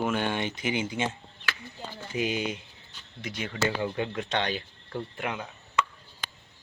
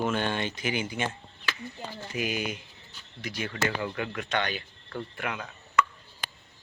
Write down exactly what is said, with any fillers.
ਹੁਣ ਇੱਥੇ ਰਹਿੰਦੀਆਂ ਤੇ ਦੂਜੇ ਖੁੱਡੇ ਖਾਊਗਾ ਗੁਰਤਾਜ ਕਬੂਤਰਾਂ ਦਾ।